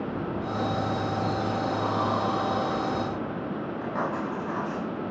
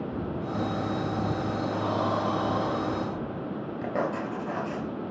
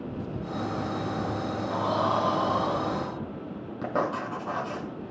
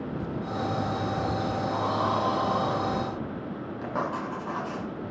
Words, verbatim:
(no speech)